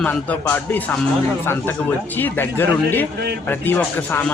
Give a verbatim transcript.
మనతో పాటు ఈ సంతకు వచ్చి దగ్గరుండి ప్రతి ఒక్క సామాన్